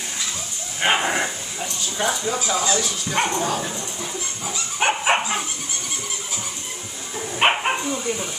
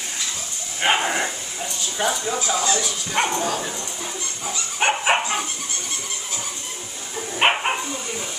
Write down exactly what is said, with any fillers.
It's cracked up how ice is getting out.